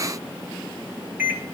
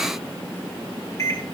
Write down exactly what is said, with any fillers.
(no speech)